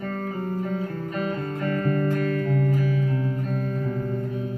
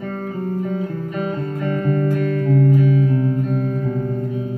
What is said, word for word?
(no speech)